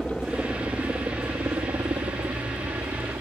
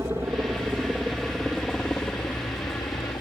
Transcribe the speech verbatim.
(no speech)